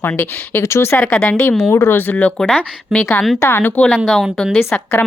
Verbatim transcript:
చేసుకోండి. ఇక చూసారు కదండి, ఈ మూడు రోజుల్లో కూడా మీకు అంత అనుకూలంగా ఉంటుంది. సక్రమ